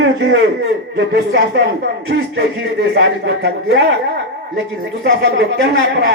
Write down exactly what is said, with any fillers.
जो दुशासन खींचते खींचते साड़ी को थक गया, लेकिन दुशासन को कहना पड़ा